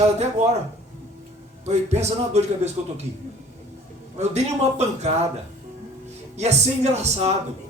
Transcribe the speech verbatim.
Até agora. Pensa na dor de cabeça que eu tô aqui. Eu dei uma pancada. Ia ser engraçado.